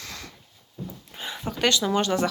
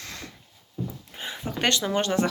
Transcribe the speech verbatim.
Фактично можна